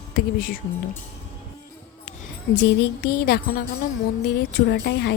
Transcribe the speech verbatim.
থেকে বেশি সুন্দর। যেদিক দিয়েই দেখো না কেন মন্দিরের চূড়াটাই হাই